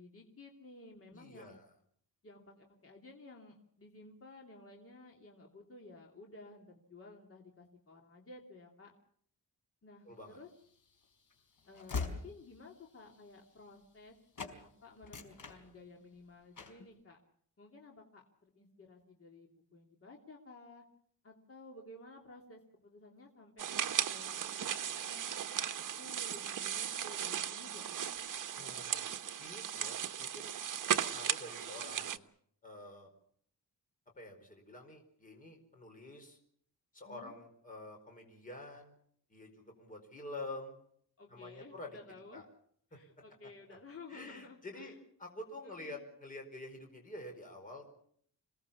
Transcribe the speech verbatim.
dikit nih, memang yang Iya. yang pakai-pakai aja nih yang disimpen, yang lainnya yang nggak butuh ya udah entar dijual, entah dikasih ke orang aja tuh ya, Kak. Nah Betul banget. terus, eee, mungkin gimana tuh, Kak, kayak proses Kakak menemukan gaya minimalis ini nih, Kak? Mungkin apakah terinspirasi dari buku yang dibaca kah? Atau bagaimana proses keputusannya sampai akhirnya menemukan aku lebih milih ke gaya ini gitu, Kak? Nah, ini sih ya, mungkin aku dari seorang, eee, apa ya, bisa dibilang nih, dia ini penulis, seorang, Mhm. eee, komedian, dia juga pembuat film, Oke, namanya tuh udah Raditya tahu. Dika. Oke, udah tahu. Jadi, aku tuh Oke. ngelihat ngelihat gaya hidupnya dia ya di awal